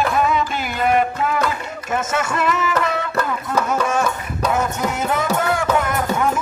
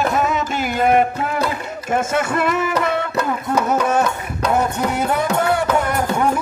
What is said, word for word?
दिया कैसे खूब कुकुरा